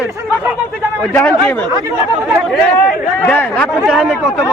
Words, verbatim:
ওই দেখেন কি দেন আপনি দেখেন কত